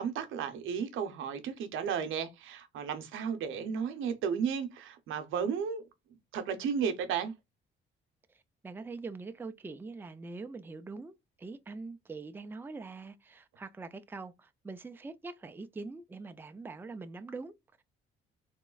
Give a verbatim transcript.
Tóm tắt lại ý câu hỏi trước khi trả lời nè, ờ, làm sao để nói nghe tự nhiên mà vẫn thật là chuyên nghiệp vậy bạn? Bạn có thể dùng những cái câu chuyện như là "Nếu mình hiểu đúng, ý anh chị đang nói là" hoặc là cái câu "Mình xin phép nhắc lại ý chính" để mà đảm bảo là mình nắm đúng.